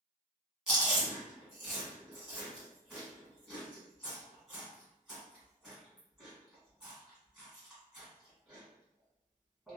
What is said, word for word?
(no speech)